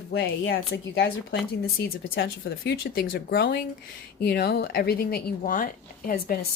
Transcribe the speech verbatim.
way. Yeah, it's like you guys are planting the seeds of potential for the future. Things are growing, you know, everything that you want has been